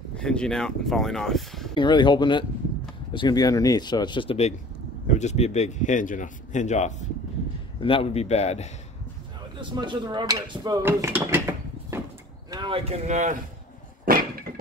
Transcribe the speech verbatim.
hinging out and falling off. I'm really hoping it is going to be underneath, so it's just a big, it would just be a big hinge and a hinge off, and that would be bad. Now with this much of the rubber exposed, now I can uh,